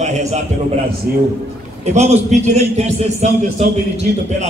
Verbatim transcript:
Vai rezar pelo Brasil. E vamos pedir a intercessão de São Benedito pela